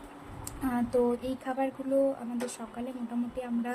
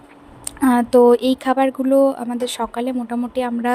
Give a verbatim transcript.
তো এই খাবারগুলো আমাদের সকালে মোটামুটি আমরা